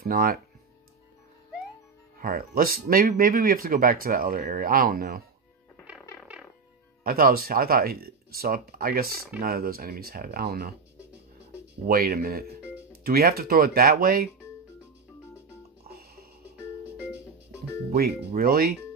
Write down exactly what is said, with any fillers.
If not... Alright, let's... Maybe maybe we have to go back to that other area. I don't know. I thought it was... I thought... He, so, I guess none of those enemies have it. I don't know. Wait a minute. Do we have to throw it that way? Wait, really?